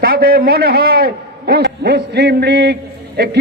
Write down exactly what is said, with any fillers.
তাদের মনে হয় মুসলিম লীগ একটি